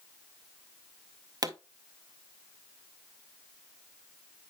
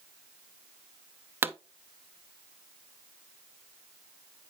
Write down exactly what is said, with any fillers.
(no speech)